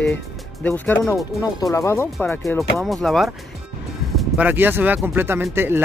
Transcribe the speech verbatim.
de, de buscar un, un autolavado para que lo podamos lavar, para que ya se vea completamente lavado.